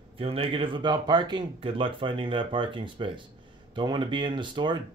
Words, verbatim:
Feel negative about parking? Good luck finding that parking space. Don't want to be in the store?